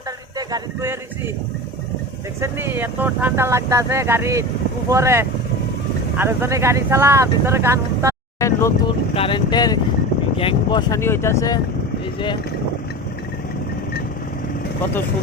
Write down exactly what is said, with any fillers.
গাড়িত বয়ে রয়েছি, দেখছেন নি এত ঠান্ডা লাগতেছে গাড়ির উপরে। আরেকজনে গাড়ি চালা ভিতরে গান শুনতে। নতুন কারেন্টের গ্যাং বসানি হইতাছে, এই যে কত সুন্দর।